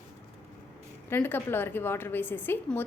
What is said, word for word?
రెండు కప్పుల వరకు వాటర్ వేసేసి మూత